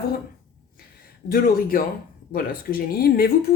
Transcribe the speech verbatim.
de l'origan, voilà ce que j'ai mis, mais vous pouvez